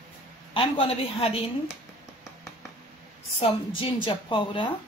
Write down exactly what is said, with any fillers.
I'm going to be adding some ginger powder.